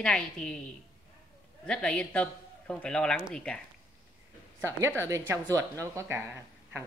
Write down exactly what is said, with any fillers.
Cái này thì rất là yên tâm, không phải lo lắng gì cả. Sợ nhất ở bên trong ruột nó có cả hàng